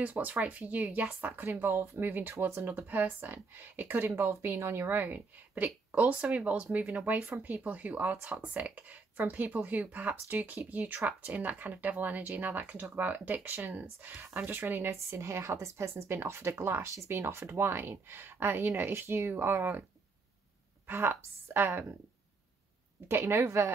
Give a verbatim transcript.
what's right for you. Yes, that could involve moving towards another person. It could involve being on your own, but it also involves moving away from people who are toxic, from people who perhaps do keep you trapped in that kind of devil energy. Now that can talk about addictions. I'm just really noticing here how this person's been offered a glass. She's being offered wine. Uh, you know, if you are perhaps um, getting over